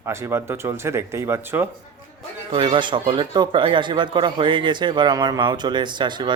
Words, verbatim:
আশীর্বাদ তো চলছে, দেখতেই পাচ্ছ। তো এবার সকলের তো প্রায় আশীর্বাদ করা হয়ে গেছে, এবার আমার মাও চলে এসছে আশীর্বাদ